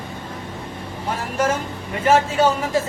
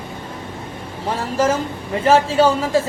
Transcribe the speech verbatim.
మనందరం మెజార్టీగా ఉన్నంత